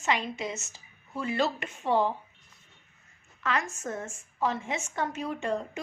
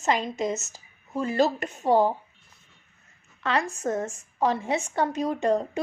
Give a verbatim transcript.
scientist who looked for answers on his computer to